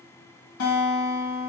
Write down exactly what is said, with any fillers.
(no speech)